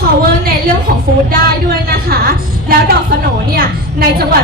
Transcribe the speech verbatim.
power ในเรื่องของฟู้ดได้ด้วยนะคะแล้วดอกสโหน่เนี่ยในจังหวัด